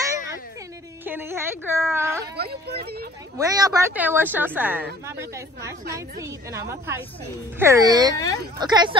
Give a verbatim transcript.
I'm Kennedy. Kennedy, hey girl. Hey. Well, you pretty. When your birthday and what's your sign? My birthday's March nineteenth and I'm a Pisces. Period. Okay, so